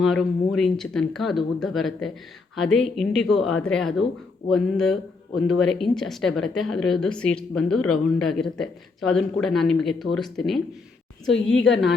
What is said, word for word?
ಸುಮಾರು ಮೂರು ಇಂಚ್ ತನಕ ಅದು ಉದ್ದ ಬರುತ್ತೆ. ಅದೇ ಇಂಡಿಗೋ ಆದರೆ ಅದು ಒಂದು ಒಂದೂವರೆ ಇಂಚ್ ಅಷ್ಟೇ ಬರುತ್ತೆ. ಅದರದ್ದು ಸೀಡ್ಸ್ ಬಂದು ರೌಂಡಾಗಿರುತ್ತೆ. ಸೊ ಅದನ್ನು ಕೂಡ ನಾನು ನಿಮಗೆ ತೋರಿಸ್ತೀನಿ. ಸೊ ಈಗ ನಾನು